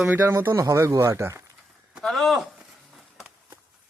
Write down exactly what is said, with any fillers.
Metre মতন হবে গুহাটা। Hello